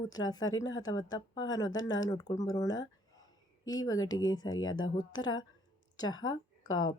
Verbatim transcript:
ಉತ್ತರ ಸರಿನಾ ಅಥವಾ ತಪ್ಪಾ ಅನ್ನೋದನ್ನು ನೋಡ್ಕೊಂಡು ಬರೋಣ. ಈ ಒಗಟಿಗೆ ಸರಿಯಾದ ಉತ್ತರ ಚಹಾ ಕಪ್.